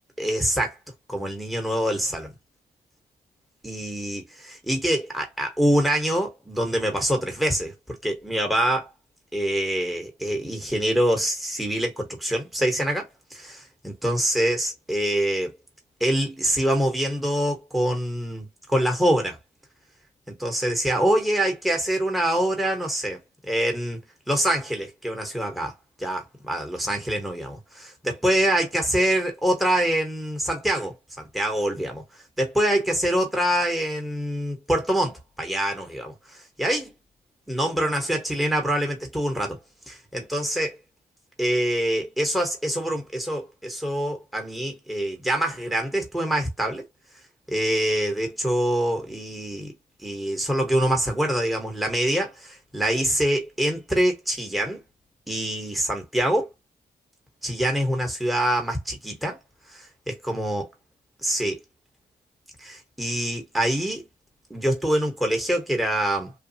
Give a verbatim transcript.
Exacto, como el niño nuevo del salón. Y, y que a- a- hubo un año donde me pasó tres veces, porque mi papá, eh, eh, ingeniero civil en construcción, se dicen acá. Entonces, eh, él se iba moviendo con, con las obras. Entonces decía, oye, hay que hacer una obra, no sé, en Los Ángeles, que es una ciudad acá. Ya, a Los Ángeles no íbamos. Después hay que hacer otra en Santiago. Santiago volvíamos. Después hay que hacer otra en Puerto Montt. Para allá nos íbamos. Y ahí, nombro una ciudad chilena, probablemente estuvo un rato. Entonces, eh, eso, has- eso, por un- eso, eso a mí, eh, ya más grande, estuve más estable. Eh, de hecho, y, y son lo que uno más se acuerda, digamos, la media la hice entre Chillán y Santiago. Chillán es una ciudad más chiquita, es como, sí. Y ahí yo estuve en un colegio que era